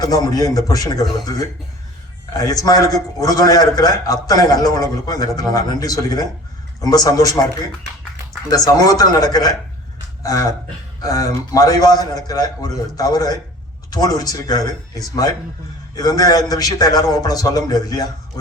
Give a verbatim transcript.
தான் முடியும் இந்த பொசிஷனுக்கு அது வந்தது. இஸ்மாயிலுக்கு உறுதுணையாக இருக்கிற அத்தனை நல்லவங்களுக்கும் இந்த இடத்துல நான் நன்றி சொல்லிக்கிறேன். ரொம்ப சந்தோஷமாக இருக்குது. இந்த சமூகத்தில் நடக்கிற மறைவாக நடக்கிற ஒரு தவறை தோல் உரிச்சிருக்காரு இஸ்மாயில். இது வந்து இந்த விஷயத்தை எல்லாரும் ஓப்பனாக சொல்ல முடியாது இல்லையா?